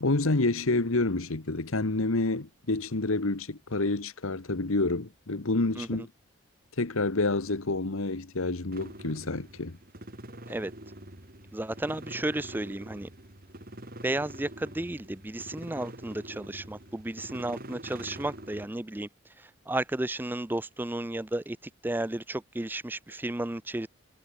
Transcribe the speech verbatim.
O yüzden yaşayabiliyorum bir şekilde. Kendimi geçindirebilecek parayı çıkartabiliyorum. Ve bunun Hı hı. için tekrar beyaz yaka olmaya ihtiyacım yok gibi sanki. Evet. Zaten abi şöyle söyleyeyim hani beyaz yaka değil de birisinin altında çalışmak. Bu birisinin altında çalışmak da yani ne bileyim arkadaşının, dostunun ya da etik değerleri çok gelişmiş bir firmanın içerisinde